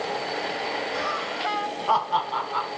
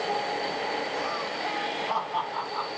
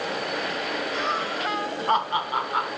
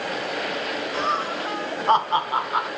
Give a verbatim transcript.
(no speech)